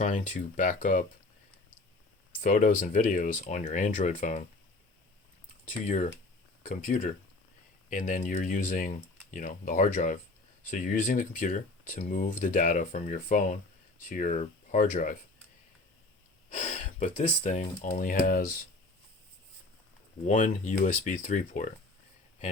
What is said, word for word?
trying to back up photos and videos on your Android phone to your computer, and then you're using, you know, the hard drive. So you're using the computer to move the data from your phone to your hard drive. But this thing only has one U S B three port.